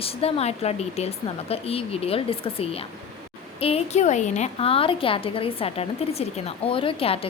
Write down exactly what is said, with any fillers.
വിശദമായിട്ടുള്ള ഡീറ്റെയിൽസ് നമുക്ക് ഈ വീഡിയോയിൽ ഡിസ്കസ് ചെയ്യാം. എ ക്യു ഐനെ ആറ് കാറ്റഗറീസ് ആയിട്ടാണ് തിരിച്ചിരിക്കുന്നത്. ഓരോ കാറ്റഗറി